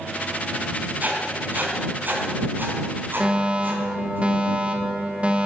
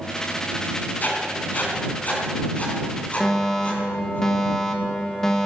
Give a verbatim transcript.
(no speech)